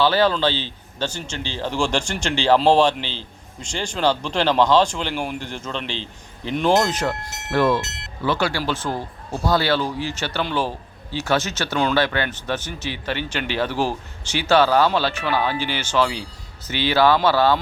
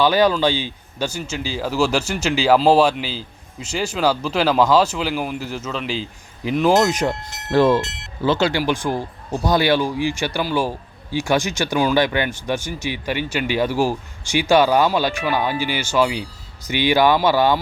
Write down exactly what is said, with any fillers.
ఆలయాలు ఉన్నాయి, దర్శించండి. అదిగో దర్శించండి అమ్మవారిని. విశేషమైన అద్భుతమైన మహాశివలింగం ఉంది చూడండి. ఎన్నో విష లోకల్ టెంపుల్స్, ఉపాలయాలు ఈ క్షేత్రంలో, ఈ కాశీ క్షేత్రంలో ఉన్నాయి ఫ్రెండ్స్. దర్శించి తరించండి. అదిగో సీతారామ లక్ష్మణ ఆంజనేయ స్వామి, శ్రీరామ రామ